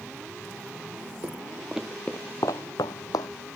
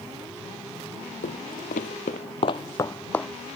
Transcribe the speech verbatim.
(no speech)